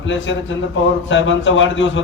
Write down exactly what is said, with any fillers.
आपल्या शरदचंद्र पवार साहेबांचा वाढदिवस